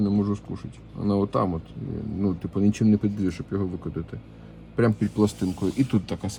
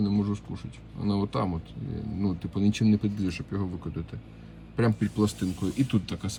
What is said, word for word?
Не можу спушити. Вона отам от, ну, типу, нічим не підб'є, щоб його викотити. Прям під пластинкою. І тут така